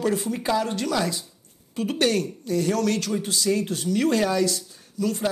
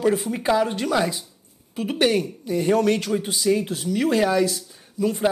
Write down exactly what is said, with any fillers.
perfume caro demais. Tudo bem, é realmente oitocentos, mil reais num frasco